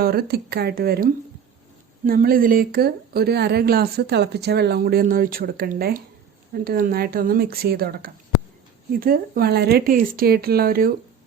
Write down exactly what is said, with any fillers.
ചോറ് തിക്കായിട്ട് വരും. നമ്മളിതിലേക്ക് ഒരു അര ഗ്ലാസ് തിളപ്പിച്ച വെള്ളം കൂടി ഒന്ന് ഒഴിച്ചു കൊടുക്കണ്ടേ. എന്നിട്ട് നന്നായിട്ടൊന്ന് മിക്സ് ചെയ്ത് കൊടുക്കാം. ഇത് വളരെ ടേസ്റ്റി ആയിട്ടുള്ള ഒരു